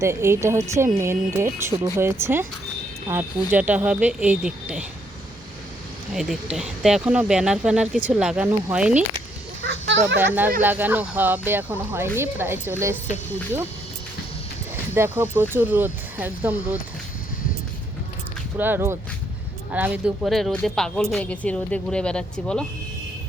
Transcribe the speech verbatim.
তো এইটা হচ্ছে মেন গেট শুরু হয়েছে, আর পূজাটা হবে এই দিকটায়, এই দিকটায়। তো এখনও ব্যানার ফ্যানার কিছু লাগানো হয়নি, তো ব্যানার লাগানো হবে, এখনও হয়নি, প্রায় চলে এসছে পুজো। দেখো প্রচুর রোদ, একদম রোদ, পুরা রোদ। আর আমি দুপুরে রোদে পাগল হয়ে গেছি, রোদে ঘুরে বেড়াচ্ছি বলো।